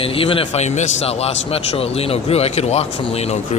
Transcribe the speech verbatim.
And even if I missed that last metro at Lino Gru, I could walk from Lino Gru.